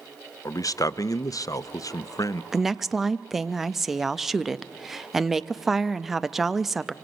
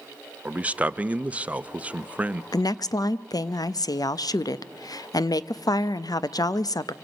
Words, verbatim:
I'll be stopping in the south with some friends. The next live thing I see, I'll shoot it and make a fire and have a jolly supper.